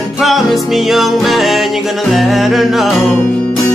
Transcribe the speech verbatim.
Promise me, young man, you're gonna let her know